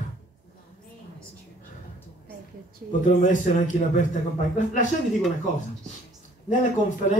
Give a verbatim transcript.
Potremmo essere anche in aperta campagna. Lasciatemi dire una cosa. Nella conferenza